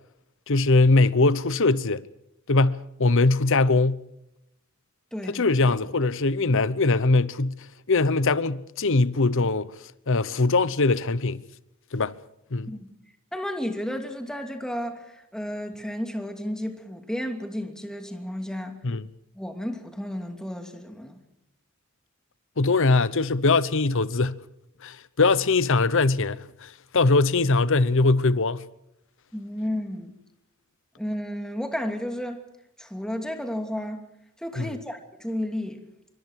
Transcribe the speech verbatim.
就是美国出设计，对吧？我们出加工，它就对，是这样子，或者是越南越南他们出越南他们加工进一步这种呃服装之类的产品，对吧？嗯。嗯，那么你觉得就是在这个呃全球经济普遍不景气的情况下，嗯。我们普通人能做的是什么呢？普通人啊，就是不要轻易投资，不要轻易想着赚钱，到时候轻易想要赚钱就会亏光。嗯嗯，我感觉就是除了这个的话，就可以嗯。转移注意力。